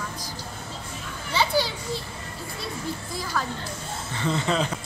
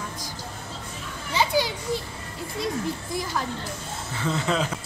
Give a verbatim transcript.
Let's see if we beat three hundred.